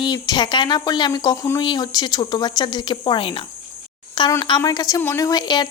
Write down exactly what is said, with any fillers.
ঠেকায় না পড়লে আমি কখনোই হচ্ছে ছোট বাচ্চাদেরকে পড়াই না, কারণ আমার কাছে মনে হয় এর